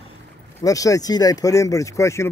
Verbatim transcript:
Left side seat I put in, but it's questionable.